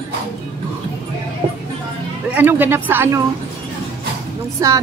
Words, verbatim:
Anong ganap sa ano? Nung sa